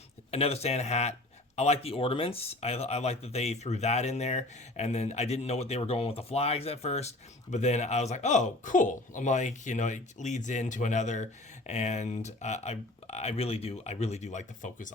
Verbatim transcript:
Another Santa hat. I like the ornaments. I, I like that they threw that in there. And then I didn't know what they were going with the flags at first. But then I was like, oh, cool. I'm like, you know, it leads into another. And uh, I I really do. I really do like the focus